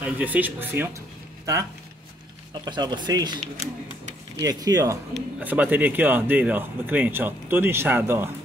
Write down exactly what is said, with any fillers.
Tá dezesseis por cento, tá? Só passar pra vocês. E aqui, ó, essa bateria aqui, ó, dele, ó, do cliente, ó, toda inchada, ó.